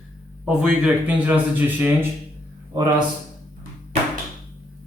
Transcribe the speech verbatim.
O W Y pięć razy dziesięć oraz